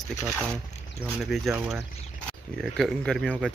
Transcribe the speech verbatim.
दिखाता हूँ जो हमने भेजा हुआ है। ये गर्मियों का